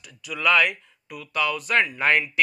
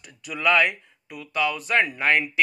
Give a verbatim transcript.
July two thousand nineteen.